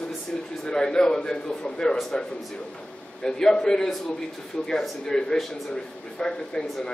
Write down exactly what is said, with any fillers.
to the symmetries that I know and then go from there or start from zero. And the operators will be to fill gaps in derivations and re refactor things, and I